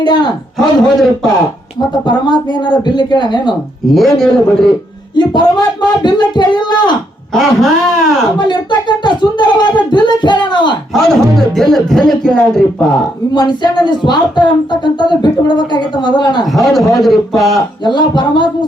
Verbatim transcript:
ಹೌದು ಹೌದ್ರಪ್ಪ. ಮತ್ತ ಪರಮಾತ್ಮ ಏನಾರ ಬಿಲ್ ಕೇಳನೇನು? ಏನ್ ಹೇಳು ಬಿಡ್ರಿ, ಈ ಪರಮಾತ್ಮ ಬಿಲ್ ಕೇಳಿಲ್ಲ. ನಮ್ಮಲ್ಲಿ ಇರ್ತಕ್ಕಂತ ಸುಂದರವಾದ ದಿಲ್ ಕೇಳನವ. ಹೌದು ಹೌದು ದಿಲ್ ದಿಲ್ ಕೇಳ್ರಿಪ್ಪ. ಈ ಮನುಷ್ಯನಲ್ಲಿ ಸ್ವಾರ್ಥ ಅಂತಕ್ಕಂಥದ್ದು ಬಿಟ್ಟು ಬಿಡ್ಬೇಕಾಗಿತ್ತ ಮೊದಲನ. ಹೌದು ಹೌದ್ರಿಪ್ಪ. ಎಲ್ಲಾ ಪರಮಾತ್ಮ